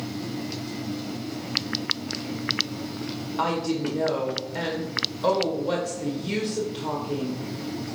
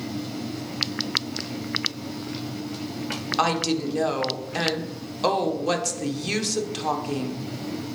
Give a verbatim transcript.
I didn't know, and oh, what's the use of talking?